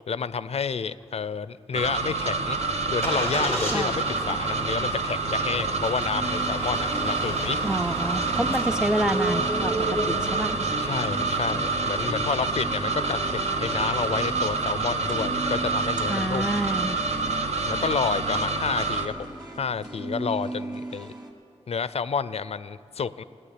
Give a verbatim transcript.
แล้วมันทำให้เอ่อเนื้อไม่แข็งคือถ้าเราย่างโดยที่เราไม่ปิดฝานะเนื้อมันจะแข็งจะแห้งเพราะว่าน้ำในแซลมอนอ่ะมันระเหยอ๋อเพราะมันจะใช้เวลานานกว่าปกติใช่ปะใช่ใช่เหมือนเหมือนพอเราปิดเนี่ยมันก็กักเก็บไอ้น้ำเอาไว้ในตัวแซลมอนด้วยก็จะทำให้เนื้อมันนุ่มแล้วก็รออีกประมาณห้านาทีครับผมห้านาทีก็รอจนเนื้อแซลมอนเนี่ยมันสุก